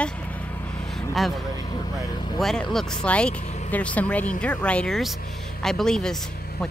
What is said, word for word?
of what it looks like. There's some Reading Dirt Riders, I believe is